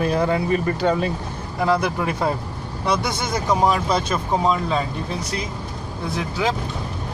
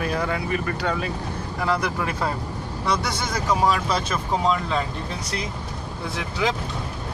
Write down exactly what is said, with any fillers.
here, and we'll be traveling another twenty-five. Now this is a command patch of command land. You can see there's a drip